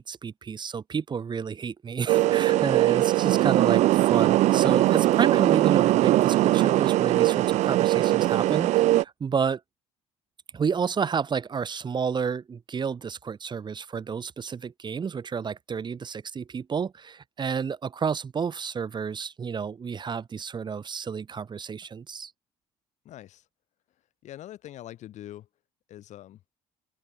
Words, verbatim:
speed piece, so people really hate me. Uh, it's just kinda, like, fun. So, it's primarily, you know, the big Discord servers where these sorts of conversations happen, but we also have, like, our smaller guild Discord servers for those specific games, which are, like, thirty to sixty people, and across both servers, you know, we have these sort of silly conversations. Nice. Yeah, another thing I like to do is, um